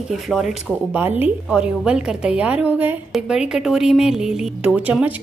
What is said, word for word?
के फ्लोरेट्स को उबाल ली और ये उबल कर तैयार हो गए। एक बड़ी कटोरी में ले ली दो चम्मच